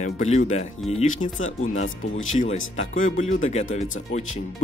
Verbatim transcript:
Блюдо яичница у нас получилось. Такое блюдо готовится очень быстро.